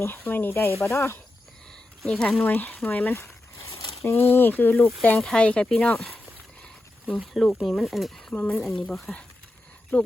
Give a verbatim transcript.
หน่วยนี้ได้บ่เนาะนี่ค่ะหน่วยหน่วยมันนี่คือลูกแตงไทยค่ะพี่น้องนี่ลูกนี่มันอันมันมันอันนี้บ่ค่ะลูก